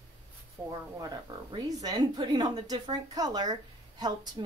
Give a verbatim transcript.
for whatever reason, putting on the different color helped me